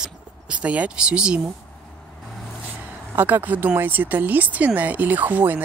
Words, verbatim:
стоять всю зиму. А как вы думаете, это лиственное или хвойное?